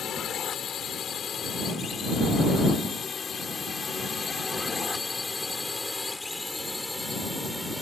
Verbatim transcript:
(no speech)